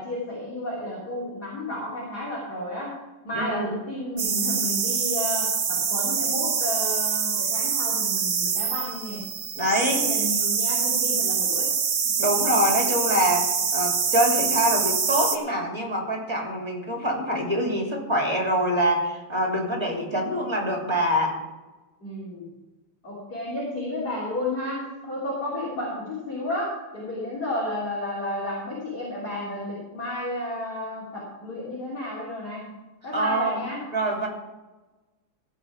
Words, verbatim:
chia sẻ như vậy là cô cũng nắm rõ khá khá lận rồi á. Mai là tự tin mình mình đi uh, tập huấn để mốt uh, cái tháng sau mình mình, mình đá banh nè. Đấy. Nhiều nha, thông tin thật là hữu ích. Đúng rồi, nói chung là uh, chơi thể thao là việc tốt đấy mà, nhưng mà quan trọng là mình cứ vẫn phải giữ gìn sức khỏe rồi là uh, đừng có để bị chấn thương là được bà. Ừ. Ok, nhất trí với bà luôn ha. Thôi tôi có việc bận một chút xíu á, chuẩn bị đến giờ là là là, là gặp mấy chị em để bàn lịch mai uh, tập luyện như thế nào đây rồi này. Bye bye bà Ờ, nha. rồi